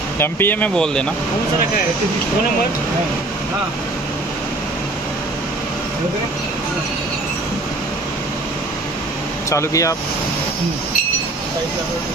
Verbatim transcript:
MPa में बोल देना। कौन सा रखा है? दो नंबर। हाँ चालू किया आप।